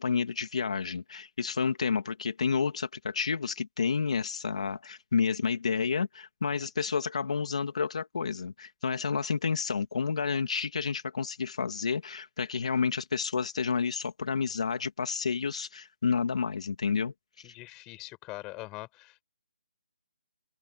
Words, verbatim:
companheiro de viagem. Isso foi um tema, porque tem outros aplicativos que têm essa mesma ideia, mas as pessoas acabam usando para outra coisa. Então, essa é a nossa intenção. Como garantir que a gente vai conseguir fazer para que realmente as pessoas estejam ali só por amizade, passeios, nada mais, entendeu? Que difícil, cara. Aham.